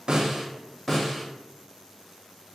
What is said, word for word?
(no speech)